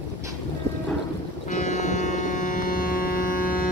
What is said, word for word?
(no speech)